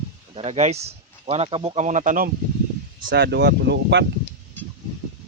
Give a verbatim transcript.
Dara guys, kuha na kabuk among natanom. Isa, dua, tulo, upat.